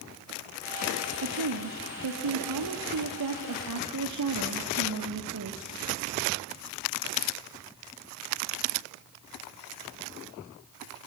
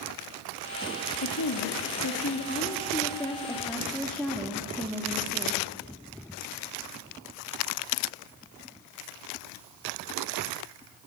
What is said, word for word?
Again, you can only make the actual shadow from the way